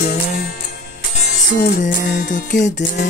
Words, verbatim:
それだけで